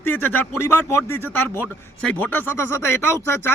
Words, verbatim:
দিয়েছে, যার পরিবার ভোট দিয়েছে তার ভোট, সেই ভোটের সাথে সাথে এটাও চায়